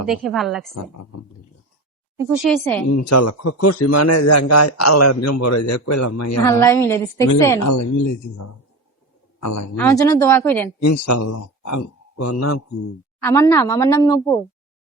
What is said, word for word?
দেখে ভালো লাগছে। খুশি হয়েছে? ইনশাআল্লাহ খুশি, মানে আল্লাহর নম্বরে যে কইলাম আল্লাহ মিলে দিছে, দেখছেন? আল্লাহ মিলে দিছে। আল্লাহ আমার জন্য দোয়া করেন ইনশাআল্লাহ। আমার নাম আমার নাম নূপুর।